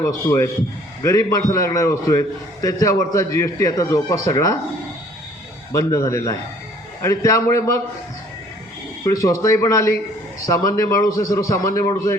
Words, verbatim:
वस्तू आहेत, गरीब माणसाला लागणाऱ्या वस्तू आहेत, त्याच्यावरचा जी एस टी आता जवळपास सगळा बंद झालेला आहे. आणि त्यामुळे मग थोडी स्वस्ताई पण आली. सामान्य माणूस आहे, सर्वसामान्य माणूस आहे,